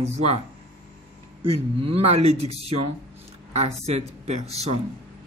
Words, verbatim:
envoie une malédiction à cette personne.